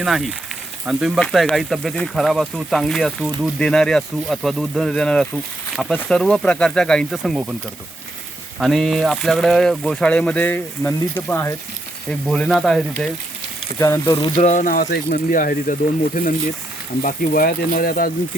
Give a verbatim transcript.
नाही. आणि तुम्ही बघताय गाई तब्येतीने खराब असू, चांगली असू, दूध देणारी असू अथवा दूध न देणारी असू, आपण सर्व प्रकारच्या गायींचं संगोपन करतो. आणि आपल्याकडे गोशाळेमध्ये नंदीचं पण आहेत. एक भोलेनाथ आहे तिथे, त्याच्यानंतर रुद्र नावाचा एक नंदी आहे तिथे, दोन मोठे नंदी आहेत. आणि बाकी वयात येणारे आता अजून